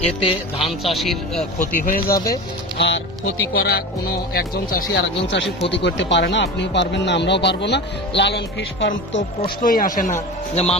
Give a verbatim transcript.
এতে ধান চাষির ক্ষতি হয়ে যাবে। আর ক্ষতি করা কোনো একজন চাষি আর একজন চাষি ক্ষতি করতে পারে না, আপনিও পারবেন না, আমরাও পারবো না। লালন ফিশ ফার্ম তো প্রশ্নই আসে না যে